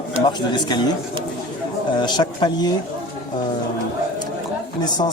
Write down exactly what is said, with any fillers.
marche de l'escalier. Euh, chaque palier, euh, connaissance